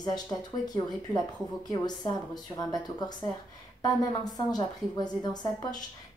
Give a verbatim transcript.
visage tatoué qui aurait pu la provoquer au sabre sur un bateau corsaire, pas même un singe apprivoisé dans sa poche